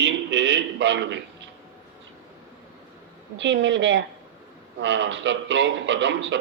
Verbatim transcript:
तीन एक बानवे। जी मिल गया। हाँ, तत्रोपपदम